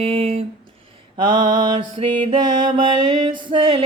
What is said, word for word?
ആശ്രിതവത്സല